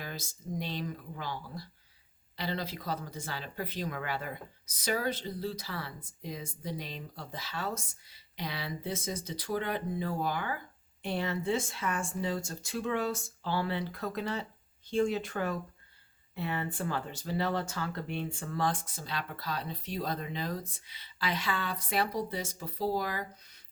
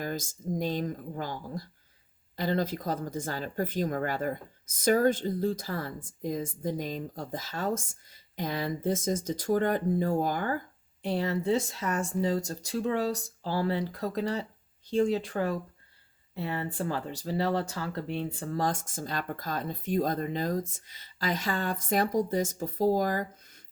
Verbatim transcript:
name wrong. I don't know if you call them a designer, perfumer rather. Serge Lutens is the name of the house, and this is Datura Noir, and this has notes of tuberose, almond, coconut, heliotrope, and some others, vanilla, tonka bean, some musk, some apricot, and a few other notes. I have sampled this before,